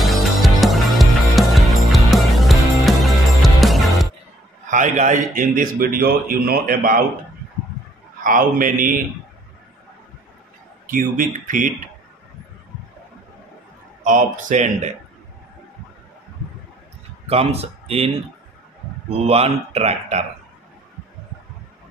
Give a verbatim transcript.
Hi guys, in this video you know about how many cubic feet of sand comes in one tractor.